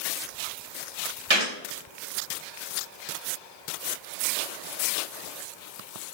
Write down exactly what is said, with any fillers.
(no speech)